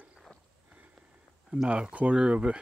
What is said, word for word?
about a quarter of a